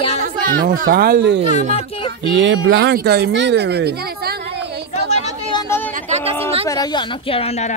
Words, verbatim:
No sale. Y es blanca y mire, ve. La caca se mancha. Pero yo no quiero andar